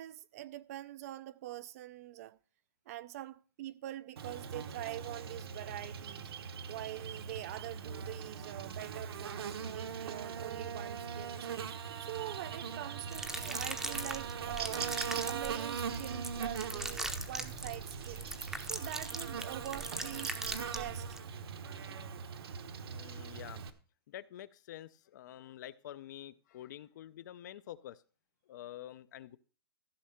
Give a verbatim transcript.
Is it depends on the person's uh, and some people because they thrive on these varieties while they other do these uh, better concentrating on only one skills. So when it comes to me, I feel like uh, a main skill plus the one side skill, so that would uh, work the best. Yeah, that makes sense. Um, like for me, coding could be the main focus, um, and